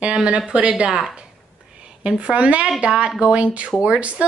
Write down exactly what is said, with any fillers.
and I'm going to put a dot. And from that dot going towards the